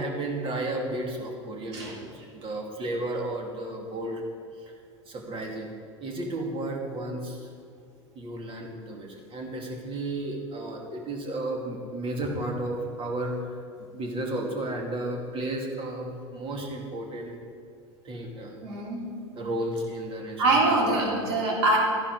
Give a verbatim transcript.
Have been try a bits of Korean noodles. The flavor or the bold, surprising, easy to work once you learn the basic. And basically, uh, it is a major part of our business also, and uh, plays a most important thing uh, roles in the I restaurant know the, also. the